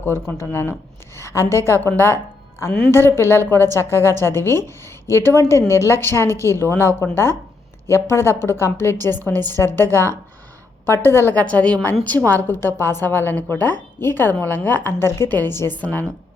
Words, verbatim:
కోరుకుంటున్నాను. అంతేకాకుండా అందరి పిల్లలు కూడా చక్కగా చదివి ఎటువంటి నిర్లక్ష్యానికి లోనవ్వకుండా ఎప్పటికప్పుడు కంప్లీట్ చేసుకొని శ్రద్ధగా పట్టుదలగా చదివి మంచి మార్కులతో పాస్ అవ్వాలని కూడా ఈ కథ మూలంగా అందరికీ తెలియజేస్తున్నాను.